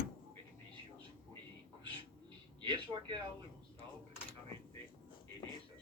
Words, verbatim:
beneficios jurídicos. Y eso ha quedado demostrado precisamente en esas